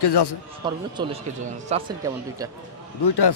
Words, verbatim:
KG আছে, সর্বনিম্ন চল্লিশ কেজি। চাচ্ছেন কেমন দুইটা? দুইটা